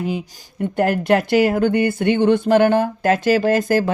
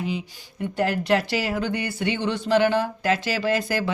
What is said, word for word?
ज्याचे हृदय श्री गुरुस्मरण त्याचे पैसे